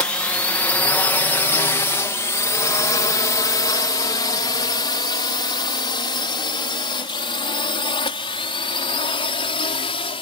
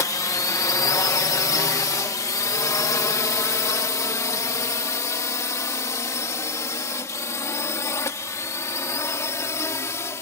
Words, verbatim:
(no speech)